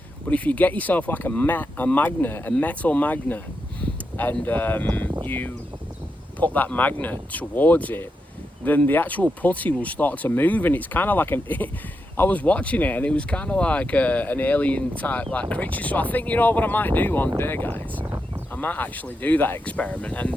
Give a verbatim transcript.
But if you get yourself like a, ma a magnet, a metal magnet, and um, you put that magnet towards it, then the actual putty will start to move, and it's kind of like an... I was watching it and it was kind of like a, an alien type like creature. So I think, you know what I might do one day, guys? I might actually do that experiment and